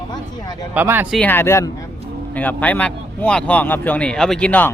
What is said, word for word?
ประมาณสี่ห้าเดือนประมาณสี่ห้าเดือนนะครับไผมักงัวทองครับช่วงนี้เอาไปกินน้อง